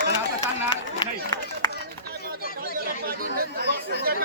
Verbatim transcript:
पण आता चालणार नाही.